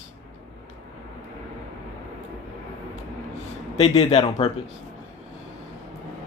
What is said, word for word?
They did that on purpose.